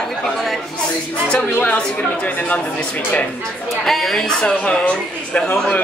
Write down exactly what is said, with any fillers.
Tell me what else you're going to be doing in London this weekend. You're in Soho, the home of